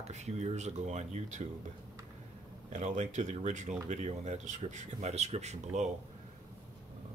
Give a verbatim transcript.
a few years ago on YouTube, and I'll link to the original video in that description in my description below.